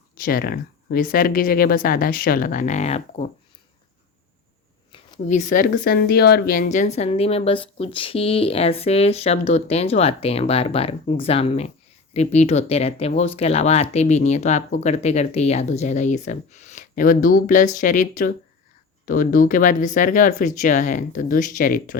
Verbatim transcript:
चरण। विसर्ग की जगह बस आधा श लगाना है आपको। विसर्ग संधि और व्यंजन संधि में बस कुछ ही ऐसे शब्द होते हैं जो आते हैं बार बार एग्ज़ाम में, रिपीट होते रहते हैं, वो उसके अलावा आते भी नहीं है, तो आपको करते करते ही याद हो जाएगा ये सब। देखो दू प्लस चरित्र, तो दू के बाद विसर्ग है और फिर च है, तो दुष्चरित्र